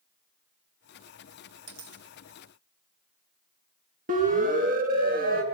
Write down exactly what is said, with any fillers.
(no speech)